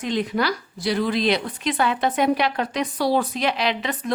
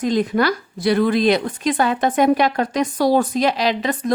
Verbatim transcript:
लिखना जरूरी है। उसकी सहायता से हम क्या करते हैं, सोर्स या एड्रेस